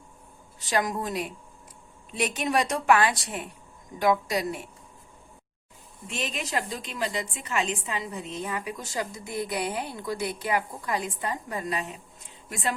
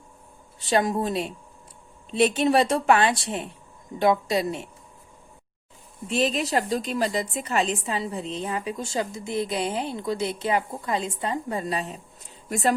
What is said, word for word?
शंभू ने। लेकिन वह तो पांच हैं, डॉक्टर ने। दिए गए शब्दों की मदद से खाली स्थान भरिए। यहाँ पे कुछ शब्द दिए गए हैं, इनको देख के आपको खाली स्थान भरना है।